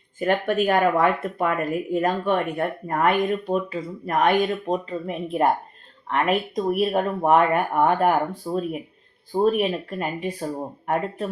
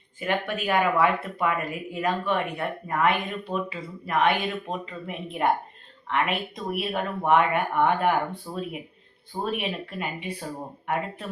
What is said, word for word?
சிலப்பதிகார வாழ்த்து பாடலில் இளங்கோ அடிகள் ஞாயிறு போற்றுதும் ஞாயிறு போற்றுதும் என்கிறார். அனைத்து உயிர்களும் வாழ ஆதாரம் சூரியன். சூரியனுக்கு நன்றி சொல்வோம். அடுத்து